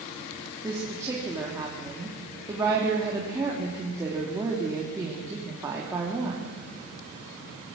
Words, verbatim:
This particular happening the writer had apparently considered worthy of being dignified by rhyme.